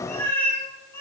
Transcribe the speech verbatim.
(no speech)